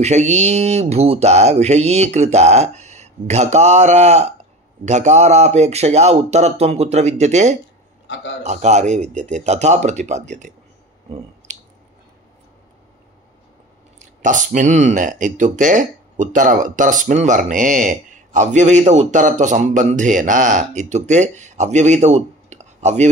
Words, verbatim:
ವಿಷಯೀಭೂತ ವಿಷಯೀಕೃತ ಘಕಾರ ಘಕಾರಾಪೇಕ್ಷೆಯ ಉತ್ತರತ್ವಂ ಕುತ್ರ ವಿದ್ಯತೆ ಅಕಾರೇ ವಿದ್ಯತೆ ತಥಾ ಪ್ರತಿಪಾದ್ಯತೆ. ತಸ್ಮಿನ್ ಇತ್ಯುಕ್ತೆ ಉತ್ತರ ಉತ್ತರಸ್ಮಿನ್ ವರ್ಣೆ ಅವ್ಯವಹಿತ ಉತ್ತರತ್ವ ಸಂಬಂಧೇನ ಇತ್ಯುಕ್ತೆ ಅವ್ಯವಹಿತ ಉತ್ ಅವ್ಯವಹಿತ